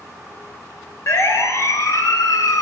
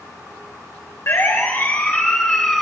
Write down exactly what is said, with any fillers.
(no speech)